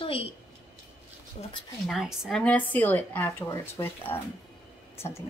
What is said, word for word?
actually looks pretty nice. And I'm going to seal it afterwards with um, something